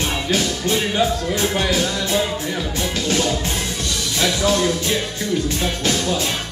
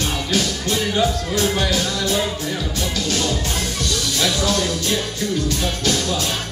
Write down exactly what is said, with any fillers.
Just split it up so everybody that I love can have a comfortable life. That's all you'll get too is a comfortable life.